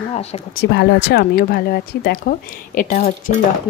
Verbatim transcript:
আশা করছি ভালো আছো, আমিও ভালো আছি। দেখো এটা হচ্ছে রত্ন